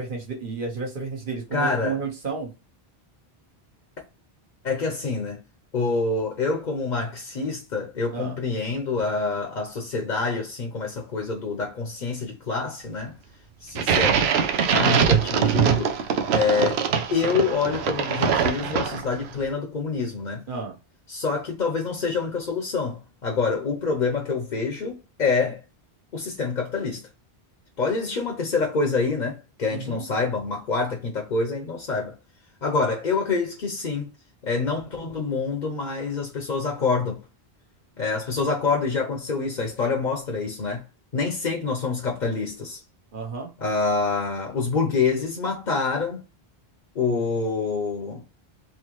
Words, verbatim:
E as diversas vertentes deles, como, como Cara, realmente são. é que assim, né? O, eu, como marxista, eu Ah, compreendo a, a sociedade, assim, como essa coisa do, da consciência de classe, né? Se isso é dito, atingido. É, eu olho como objetivo a sociedade plena do comunismo, né? ah, Só que talvez não seja a única solução. Agora, o problema que eu vejo é o sistema capitalista. Pode existir uma terceira coisa aí, né? Que a gente não uhum, saiba, uma quarta, quinta coisa, a gente não saiba. Agora, eu acredito que sim. É, não todo mundo, mas as pessoas acordam. É, as pessoas acordam e já aconteceu isso. A história mostra isso, né? Nem sempre nós somos capitalistas. aham, Ah, os burgueses mataram o,